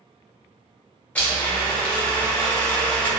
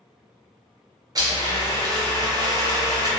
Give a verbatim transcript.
(no speech)